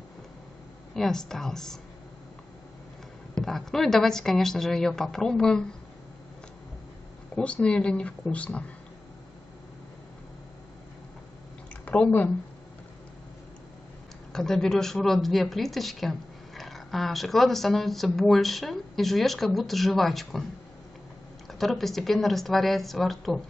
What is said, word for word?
И осталось. Так, ну и давайте, конечно же, ее попробуем. Вкусно или невкусно. Пробуем. Когда берешь в рот две плиточки, шоколада становится больше и жуешь как будто жвачку, которая постепенно растворяется во рту.